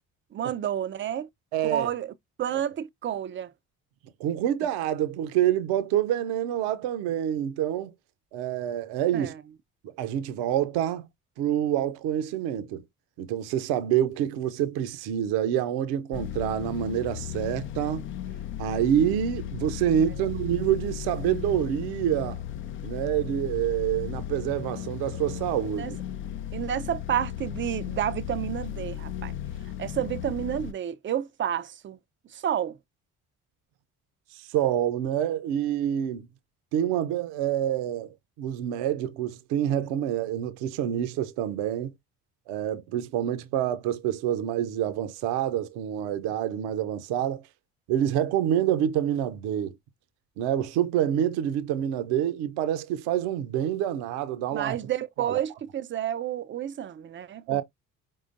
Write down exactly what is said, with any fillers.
Mandou, né? É, Colha, planta e colha. com cuidado, porque ele botou veneno lá também. Então, é, é isso. É, A gente volta para o autoconhecimento. Então, você saber o que que você precisa e aonde encontrar na maneira certa, aí você entra no nível de sabedoria, né, de, eh, na preservação da sua saúde. nessa- e nessa parte de, da vitamina D, rapaz. Essa vitamina D eu faço sol. Sol, né? E tem uma, eh, os médicos têm recomendado, nutricionistas também, principalmente para as pessoas mais avançadas, com a idade mais avançada, eles recomendam a vitamina D, né? O suplemento de vitamina D e parece que faz um bem danado, dá uma. Mas depois que fizer o, o exame, né?